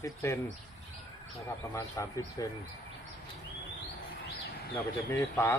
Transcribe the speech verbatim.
สิบเซนนะครับประมาณสามสิบเซนเราก็จะมีฝา